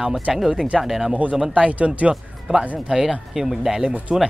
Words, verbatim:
nào mà tránh được cái tình trạng để là mồ hôi dấu vân tay trơn trượt, các bạn sẽ thấy là khi mà mình để lên một chút này